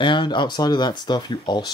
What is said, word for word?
And outside of that stuff, you also